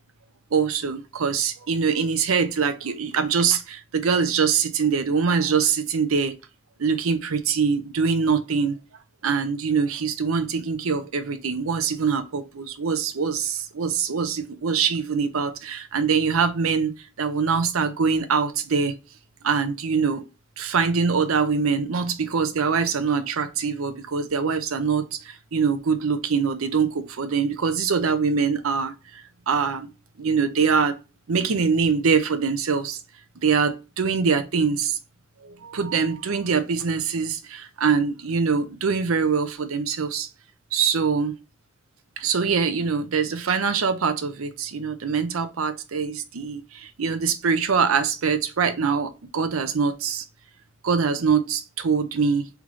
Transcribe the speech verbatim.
also, because you know in his head, like you, I'm just the girl is just sitting there, the woman is just sitting there looking pretty, doing nothing, and you know he's the one taking care of everything. What's even her purpose? What's what's what's what's even- what's she even about? And then you have men that will now start going out there and you know finding other women, not because their wives are not attractive or because their wives are not you know good looking or they don't cook for them, because these other women are are you know they are making a name there for themselves. They are doing their things, put them doing their businesses, and you know doing very well for themselves. So so yeah, you know there's the financial part of it, you know the mental part, there is the you know the spiritual aspect. Right now, god has not god has not told me